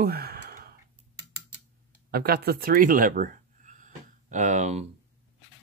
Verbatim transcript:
I've got the three lever. Um,